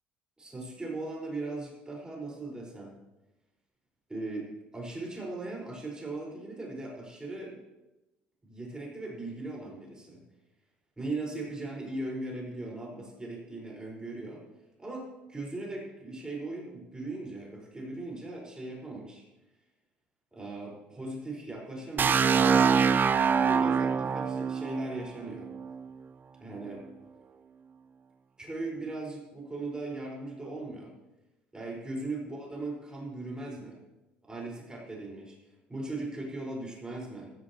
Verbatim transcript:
Sasuke bu alanda birazcık daha nasıl desem e, aşırı çabalayan, aşırı çabaladığı gibi de bir de aşırı yetenekli ve bilgili olan birisi. Neyi nasıl yapacağını iyi öngörebiliyor, ne yapması gerektiğini öngörüyor. Ama gözüne de şey boy- bürüyünce, öfke bürüyünce şey yapamamış. Aa, pozitif yaklaşamıyor. Ufak tefek şeyler yaşanıyor. Yani köy birazcık bu konuda yardımcı da olmuyor. Yani gözünü bu adamın kan bürümez mi? Ailesi katledilmiş. Bu çocuk kötü yola düşmez mi?